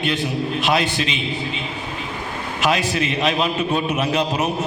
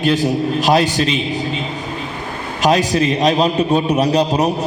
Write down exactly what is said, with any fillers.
Yes, hi Siri. Hi Siri, I want to go to Rangapuram.